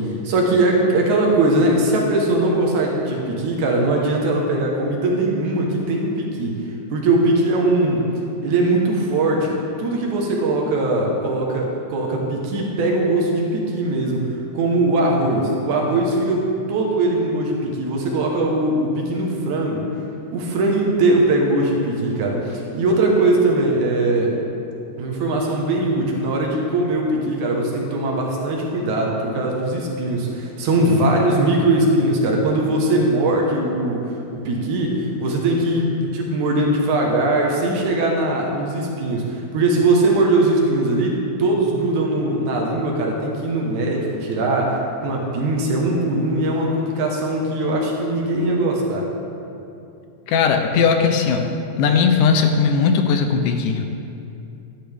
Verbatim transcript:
Só que é aquela coisa, né? Se a pessoa não gostar de piqui, cara, não adianta ela pegar comida nenhuma que tem piqui. Porque o piqui é um... ele é muito forte. Tudo que você coloca, coloca, coloca piqui, pega o gosto de piqui mesmo. Como o arroz. O arroz fica todo ele com gosto de piqui. Você coloca o, o piqui no frango. O frango inteiro pega o gosto de piqui, cara. E outra coisa também, é uma informação bem útil. Na hora de comer o piqui, cara, você tem que tomar bastante cuidado por causa dos espinhos. São vários micro espinhos, cara. Quando você morde o, o piqui, você tem que ir tipo, mordendo devagar, sem chegar na, nos espinhos. Porque se você morder os espinhos ali, todos grudam no, na língua, cara. Tem que ir no médico, tirar uma pinça, um por um, e é uma complicação que eu acho que ninguém ia gostar. Cara, pior que assim, ó, na minha infância eu comi muita coisa com piqui.